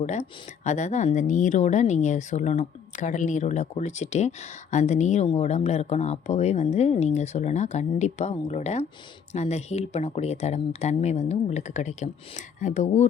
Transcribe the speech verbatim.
கூட, அதாவது அந்த நீரோட நீங்கள் சொல்லணும். கடல் நீருள்ள குளிச்சுட்டு அந்த நீர் உங்கள் உடம்புல இருக்கணும். அப்போவே வந்து நீங்கள் சொல்லணும், கண்டிப்பாக உங்களோட அந்த ஹீல் பண்ணக்கூடிய தடம் தன்மை வந்து உங்களுக்கு கிடைக்கும். இப்போ ஊரில்